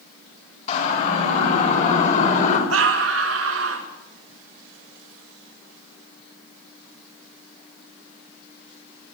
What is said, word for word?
(no speech)